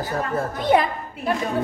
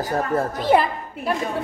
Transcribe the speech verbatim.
Iya, kan